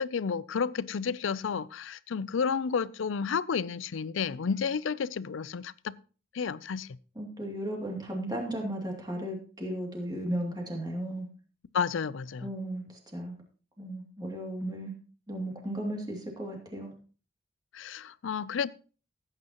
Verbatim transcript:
갑자기 뭐 그렇게 두들겨서 좀 그런 걸 좀 하고 있는 중인데 언제 해결될지 몰라서 좀 답답해요 사실. 어 또 유럽은 담당자마다 다르기로도 유명하잖아요. 맞아요, 맞아요. 어 진짜 어 어려움을 너무 공감할 수 있을 것 같아요. 아 그래